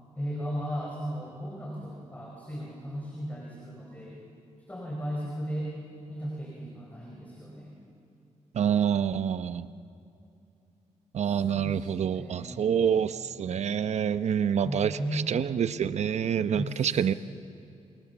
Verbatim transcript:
映画は、その、音楽とか、そういうのも楽しんだりするので、ちょっとあまり倍速で見た経験がないんですよね。ああ、ああ、なるほど。まあ、そうっすね。うん、まあ、倍速しちゃうんですよね。なんか確かに